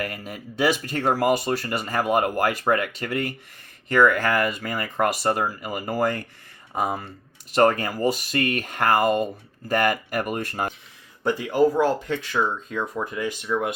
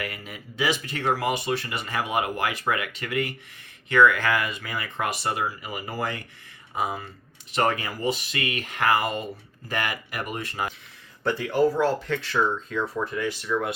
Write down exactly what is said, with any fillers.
And it, this particular model solution doesn't have a lot of widespread activity. Here it has mainly across southern Illinois. Um, so again, we'll see how that evolutionizes. But the overall picture here for today's severe weather